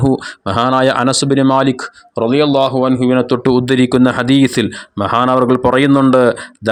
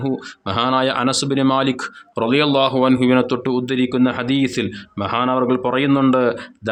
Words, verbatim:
മഹാനായ അനസ് ബിൻ മാലിക് റളിയല്ലാഹു അൻഹുവിനെ തൊട്ട് ഉദ്ധരിക്കുന്ന ഹദീസിൽ മഹാനവർകൾ പറയുന്നുണ്ട്,